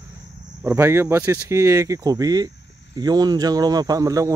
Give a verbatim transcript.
और भाई बस इसकी एक ही खूबी, ये उन जंगलों में मतलब